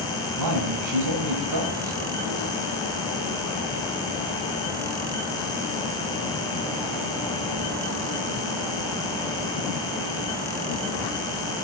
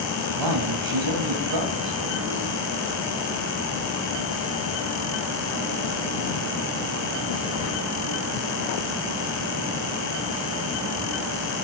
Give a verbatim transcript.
Fine, she's opening the cards.